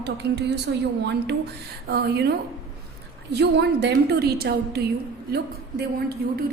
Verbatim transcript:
talking to you, so you want to uh, you know you want them to reach out to you. Look, they want you to